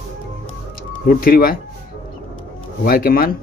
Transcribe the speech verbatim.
root three Y, Y के मान